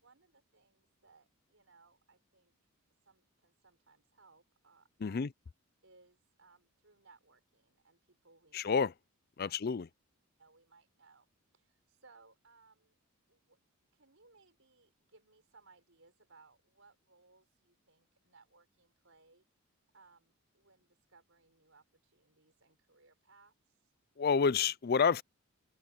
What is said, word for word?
One of the things that, you know, I think some can sometimes help uh, Mhm. is um, through networking and people we meet, Sure. Absolutely. you know, we might know. So, um, wh- can you maybe give me some ideas about what roles you think networking play um, when discovering new opportunities and career paths? Well, which what I've